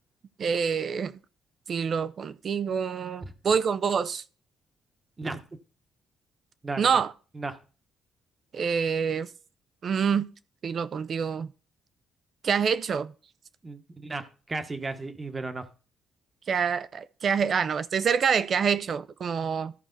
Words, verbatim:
Eh, filo contigo. Voy con vos. No. No. No. No. no. Eh, mm, filo contigo. ¿Qué has hecho? No, casi, casi, y- pero no. ¿Qué ha- qué has- ah, no, estoy cerca de qué has hecho. Como